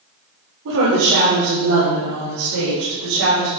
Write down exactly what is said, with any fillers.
What are the shadows of love when on the stage? The shadows